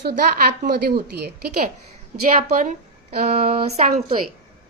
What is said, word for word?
सुद्धा आतमध्ये होतीये. ठीक आहे, जे आपण सांगतोय